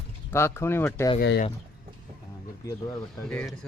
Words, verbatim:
ਕੱਖ ਵੀ ਨਹੀਂ ਵਟਿਆ ਗਿਆ ਯਾਰ। ਹਾਂ ਰੁਪਿਆ ਦੋ ਹਜ਼ਾਰ ਵਟਿਆ ਗਿਆ।